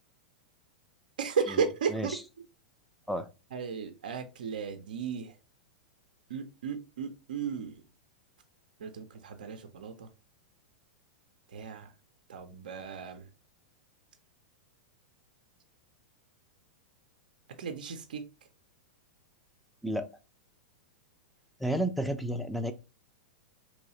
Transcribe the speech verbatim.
مم. ماشي. اه. هل الأكلة دي م- م- م- م. قلت ممكن تحط عليها شوكولاتة بتاع. طب آه، أكلة دي شيز كيك؟ لا. يا يلا انت غبي، يلا ده انا.